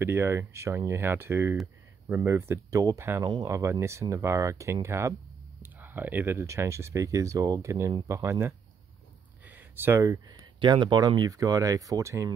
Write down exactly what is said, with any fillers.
video showing you how to remove the door panel of a Nissan Navara King Cab, uh, either to change the speakers or get in behind there. So down the bottom you've got a fourteen